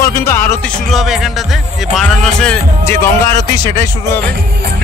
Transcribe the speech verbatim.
কিন্তু আরতি শুরু হবে এখানটাতে, যে বারাণসীর যে গঙ্গা আরতি সেটাই শুরু হবে।